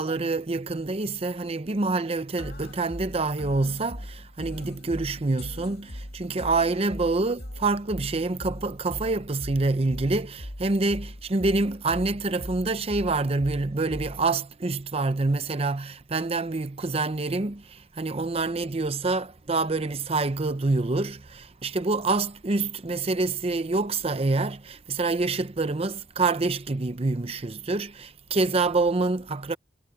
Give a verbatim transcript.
yakında ise hani bir mahalle öte, ötende dahi olsa hani gidip görüşmüyorsun. Çünkü aile bağı farklı bir şey. Hem kafa, kafa yapısıyla ilgili hem de şimdi benim anne tarafımda şey vardır, böyle bir ast üst vardır. Mesela benden büyük kuzenlerim, hani onlar ne diyorsa daha böyle bir saygı duyulur. İşte bu ast üst meselesi yoksa eğer, mesela yaşıtlarımız kardeş gibi büyümüşüzdür. Keza babamın akrabası